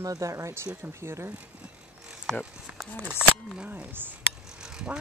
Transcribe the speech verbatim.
Download that right to your computer? Yep. That is so nice.